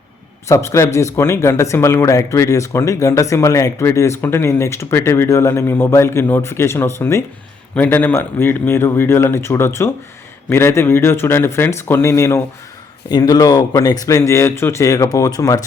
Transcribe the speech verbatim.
Subscribe చేసుకొని గంట సింబల్ని కూడా యాక్టివేట్ చేసుకోండి. గంట సింబల్ని యాక్టివేట్ చేసుకుంటే నేను నెక్స్ట్ పెట్టే వీడియోలన్నీ మీ మొబైల్కి నోటిఫికేషన్ వస్తుంది, వెంటనే మీరు వీడియోలన్నీ చూడొచ్చు. మీరైతే వీడియో చూడండి ఫ్రెండ్స్. కొన్ని నేను ఇందులో కొన్ని ఎక్స్ప్లెయిన్ చేయొచ్చు, చేయకపోవచ్చు, మర్చి